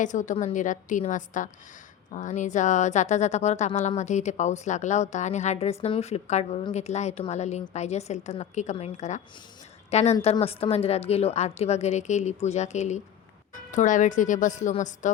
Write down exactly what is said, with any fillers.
जायचं होतं मंदिरात तीन वाजता आणि जा जाता जाता परत आम्हाला मध्ये इथे पाऊस लागला होता. आणि हा ड्रेस ना मी फ्लिपकार्टवरून घेतला आहे. तुम्हाला लिंक पाहिजे असेल तर नक्की कमेंट करा. त्यानंतर मस्त मंदिरात गेलो, आरती वगैरे केली, पूजा केली, थोडा वेळ तिथे बसलो, मस्त